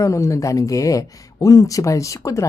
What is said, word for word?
놓는다는 게 온 집안 식구들